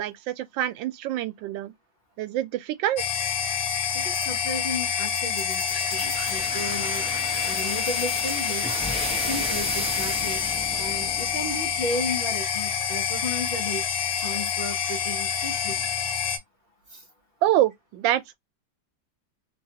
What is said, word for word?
like such a fun instrument to learn. Is it difficult? It is surprisingly accessible actually. Like when you are relatively simple, things like this started and you can be playing a recogni- recognizable sounds for pretty quickly. Oh, that's